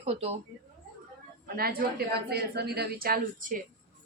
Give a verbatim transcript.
હતો અને આજ વખતે પણ શનિ રવિ ચાલુ જ છે.